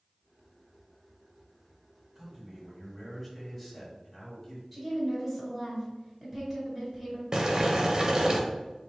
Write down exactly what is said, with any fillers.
Come to me when your marriage day is set, and I will give. She gave a noticeable laugh and picked up a bit of paper.